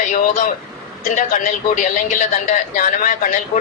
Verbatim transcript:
യോഗത്തിന്റെ കണ്ണിൽ കൂടി അല്ലെങ്കിൽ തന്റെ ജ്ഞാനമായ കണ്ണിൽ കൂടി